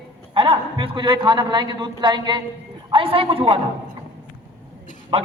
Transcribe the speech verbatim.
है ना, फिर उसको जो है खाना खिलाएंगे, दूध पिलाएंगे, ऐसा ही कुछ हुआ था।